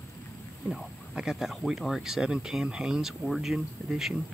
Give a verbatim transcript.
you know, I got that Hoyt R X seven Cam Hanes Origin Edition.